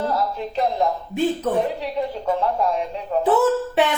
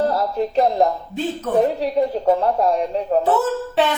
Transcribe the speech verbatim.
Africaine là. Dico. C'est lui que je commence à aimer vraiment. Toute personne